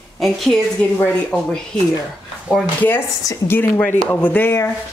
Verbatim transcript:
and kids getting ready over here, or guests getting ready over there.